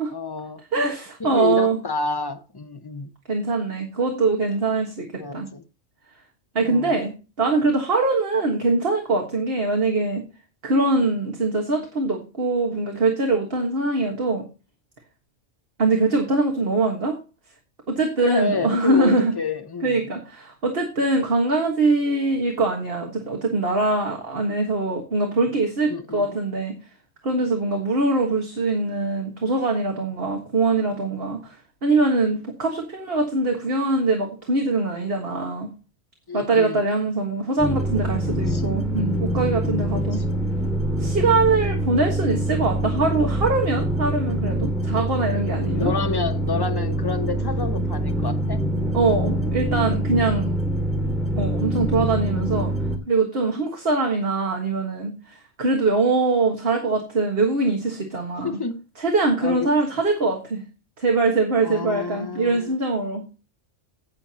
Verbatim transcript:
어, 이게 어, 이렇다. 음, 음. 괜찮네. 그것도 괜찮을 수 있겠다. 그래야지. 아니, 어, 근데 나는 그래도 하루는 괜찮을 것 같은 게, 만약에 그런 진짜 스마트폰도 없고 뭔가 결제를 못하는 상황이어도, 아, 근데 결제 못하는 건 좀 너무한가? 어쨌든, 그래. 그럼 어떡해. 음, 그러니까 어쨌든 관광지일 거 아니야. 어쨌든 어쨌든 나라 안에서 뭔가 볼 게 있을 음, 것 음. 같은데 그런 데서 뭔가 무료로 볼 수 있는 도서관이라던가 공원이라던가 아니면은 복합 쇼핑몰 같은 데 구경하는데 막 돈이 드는 건 아니잖아. 음, 왔다리 갔다리 음. 하면서 뭔가 서점 같은 데 갈 수도 있고 그치. 음, 옷가게 같은 데 가도 그치. 시간을 보낼 수는 있을 것 같다. 하루 하루면 하루면 그래도 자거나 이런 게 아니면. 너라면, 너라면 그런 데 찾아서 다닐 것 같아? 어, 일단 그냥 어, 엄청 돌아다니면서 그리고 좀 한국 사람이나 아니면은 그래도 영어 잘할 것 같은 외국인이 있을 수 있잖아. 최대한 아, 그런 사람 그치. 찾을 것 같아. 제발 제발 제발 약간 이런 아, 심정으로.